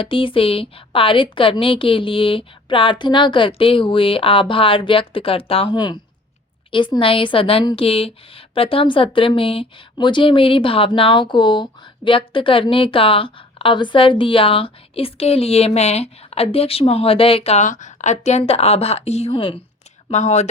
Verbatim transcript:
सहमति से पारित करने के लिए प्रार्थना करते हुए आभार व्यक्त करता हूँ। इस नए सदन के प्रथम सत्र में मुझे मेरी भावनाओं को व्यक्त करने का अवसर दिया, इसके लिए मैं अध्यक्ष महोदय का अत्यंत आभारी हूँ। महोदय